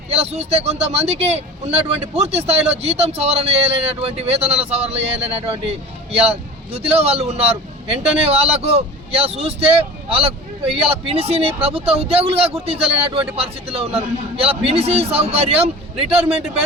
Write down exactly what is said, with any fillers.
ఇలా చూస్తే కొంతమందికి ఉన్నటువంటి పూర్తి స్థాయిలో జీతం సవరణ చేయలేనటువంటి వేతనాల సవరణ చేయలేనటువంటి ఇలా స్థితిలో వాళ్ళు ఉన్నారు. వెంటనే వాళ్ళకు ఇలా చూస్తే వాళ్ళకు ఇలా పినిసిని ప్రభుత్వ ఉద్యోగులుగా గుర్తించలేనటువంటి పరిస్థితిలో ఉన్నారు. ఇలా పినిసి సౌకర్యం రిటైర్మెంట్